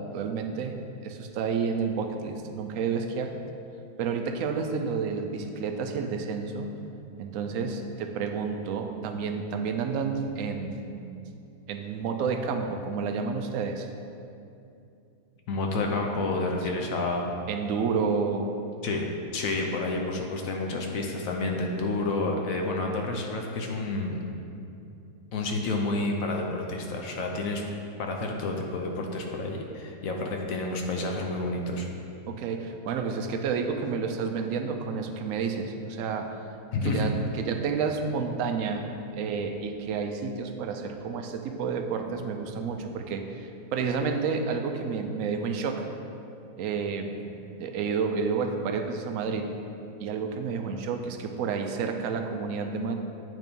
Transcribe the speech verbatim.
Actualmente eso está ahí en el bucket list, nunca he ido a esquiar. Pero ahorita que hablas de lo de las bicicletas y el descenso, entonces te pregunto, ¿también, también andan en, en moto de campo, como la llaman ustedes? Moto de campo te refieres a... Enduro. Sí, sí, por ahí por supuesto hay muchas pistas también de enduro. Eh, bueno, Andorra es verdad que es un, un sitio muy para deportistas, o sea, tienes para hacer todo tipo de deportes por allí. Y aparte que tiene unos paisajes muy bonitos. Ok, bueno, pues es que te digo que me lo estás vendiendo con eso que me dices. O sea, que ya, que ya tengas montaña eh, y que hay sitios para hacer como este tipo de deportes me gusta mucho porque precisamente algo que me, me dejó en shock, eh, he ido, he ido varias veces a Madrid y algo que me dejó en shock es que por ahí cerca a la comunidad de, Ma-